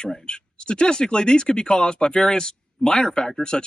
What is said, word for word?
range. Statistically, these could be caused by various minor factors such